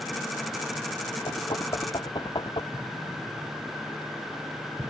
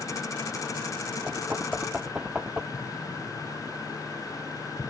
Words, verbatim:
(no speech)